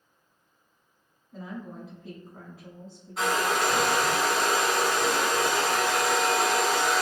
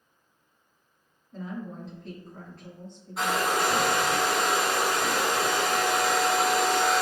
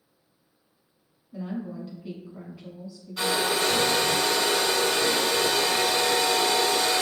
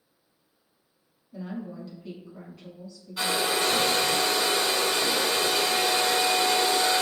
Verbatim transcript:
And I'm going to peep crunchals because